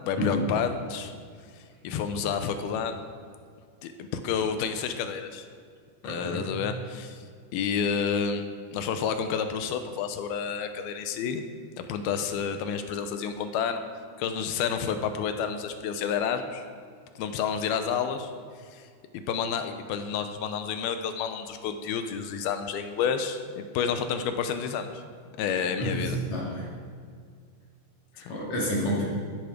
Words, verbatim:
bem preocupados e fomos à faculdade, porque eu tenho seis cadeiras, uh, estás a ver? E uh, nós fomos falar com cada professor para falar sobre a cadeira em si, a perguntar se também as presenças iam contar. O que eles nos disseram foi para aproveitarmos a experiência de Erasmus, porque não precisávamos de ir às aulas, e para, mandar, e para nós nos mandámos um e-mail que eles mandam-nos os conteúdos e os exames em inglês, e depois nós só temos que aparecer nos exames. É a minha vida. É assim como